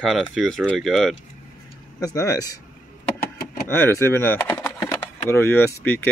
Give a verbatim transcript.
kind of feels really good. That's nice. Alright, there's even a little U S B cable.